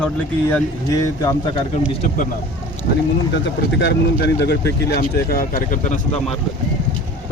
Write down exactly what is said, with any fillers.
वाटलं की हे आमचा कार्यक्रम डिस्टर्ब करणार आणि म्हणून त्यांचा प्रतिकार म्हणून त्यांनी दगडफेक केली, आमच्या एका कार्यकर्त्यांना सुद्धा मारलं।